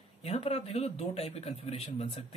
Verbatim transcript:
यहाँ पर आप देखो तो दो टाइप के कॉन्फ़िगरेशन बन सकते हैं।